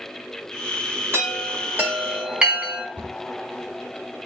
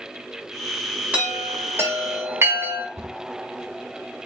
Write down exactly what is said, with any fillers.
(no speech)